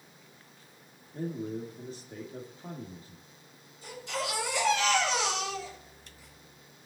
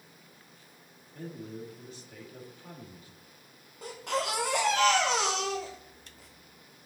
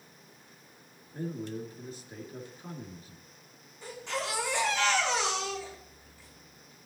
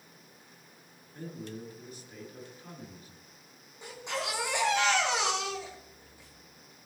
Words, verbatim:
and live in a state of communism.